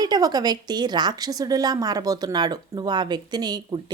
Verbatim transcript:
బయట ఒక వ్యక్తి రాక్షసుడిలా మారబోతున్నాడు. నువ్వు ఆ వ్యక్తిని గుడ్డి